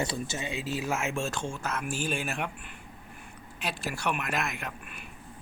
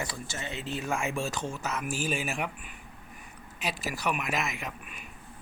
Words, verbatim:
สนใจ ไอ ดี ไลน์ เบอร์โทรตามนี้เลยนะครับแอดกันเข้ามาได้ครับ